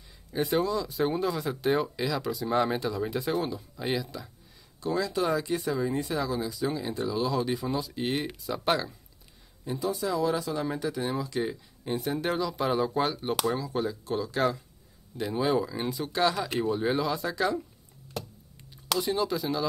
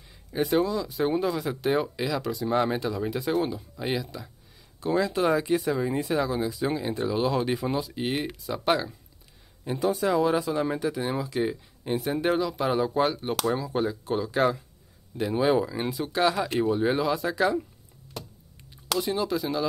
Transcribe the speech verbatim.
El segundo, segundo reseteo es aproximadamente a los veinte segundos. Ahí está. Con esto de aquí se reinicia la conexión entre los dos audífonos y se apagan. Entonces ahora solamente tenemos que encenderlos, para lo cual lo podemos colocar de nuevo en su caja y volverlos a sacar. O si no, presionarlos